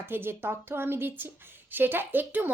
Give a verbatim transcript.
সাথে যে তথ্য আমি দিচ্ছি সেটা একটু